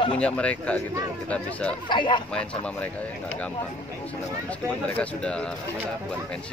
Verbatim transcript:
punya mereka gitu, kita bisa main sama mereka ya nggak gampang gitu. Senang meskipun mereka sudah bukan pensiun.